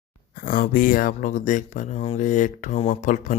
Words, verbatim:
अभी आप लोग देख पा रहे होंगे एक ठो मफल फन